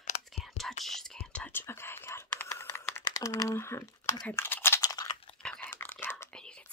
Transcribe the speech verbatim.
Just can't touch. Just can't touch. Okay, good. Uh-huh. Okay. Okay, yeah, and you can